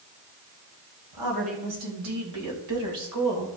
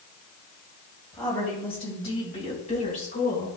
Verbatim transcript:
Poverty must indeed be a bitter school.